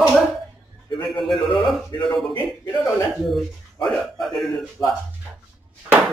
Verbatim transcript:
kan? Dia berikan dulu, dulu, dulu dong mungkin, kita tahu kan? Ada, ada dulu lah.